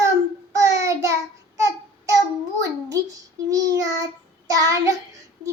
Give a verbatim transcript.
संपदा तत्वबुद्धी विनातार